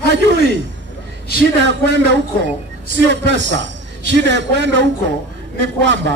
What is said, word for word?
hajui. Shida ya kwenda huko sio pesa. Shida ya kwenda huko ni kwamba